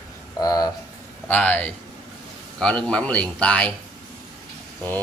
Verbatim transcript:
à, à, có nước mắm liền tay.